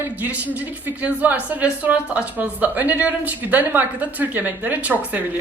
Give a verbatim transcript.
girişimcilik fikriniz varsa restoran açmanızı da öneriyorum. Çünkü Danimarka'da Türk yemekleri çok seviliyor.